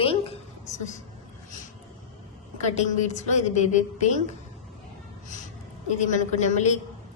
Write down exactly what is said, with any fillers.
pink cutting బీడ్స్లో ఇది baby pink, ఇది మనకు నెమలి